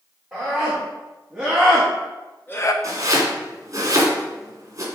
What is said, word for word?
(no speech)